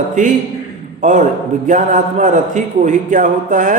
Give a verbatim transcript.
रथी और विज्ञान आत्मा रथी को ही क्या होता है,